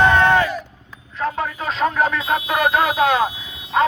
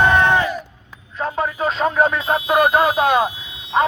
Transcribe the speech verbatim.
সম্মানিত সংগ্রামী ছাত্র জনতা।